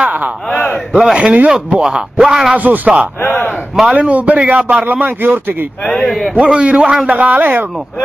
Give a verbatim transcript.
laba xiniyood buu ahaa waxaan xasuustaa maalin uu bariga baarlamaankii hortagay wuxuu yiri waxaan dhaqaale helno